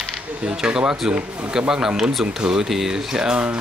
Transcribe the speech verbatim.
thì cho các bác dùng. Các bác nào muốn dùng thử thì sẽ